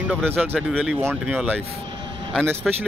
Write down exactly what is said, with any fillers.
Kind of results that you really want in your life, and especially